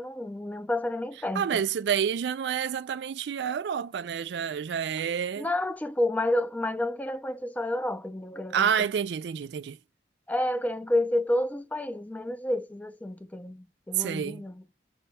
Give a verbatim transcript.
não, não passaria nem Ah, mas perto. isso daí já não é exatamente a Europa, né? Já, já é. Não, tipo, mas eu, mas eu não queria conhecer só a Europa, entendeu? Eu queria Ah, conhecer. entendi, entendi, entendi. É, eu queria conhecer todos os países, menos esses, assim, que tem, tem origem, Sei. não.